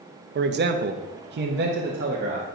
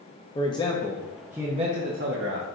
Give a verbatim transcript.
For example, he invented the telegraph.